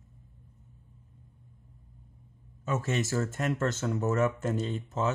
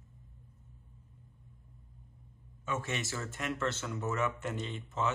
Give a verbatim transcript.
Okay, so ten percent vote up, then the eight plus.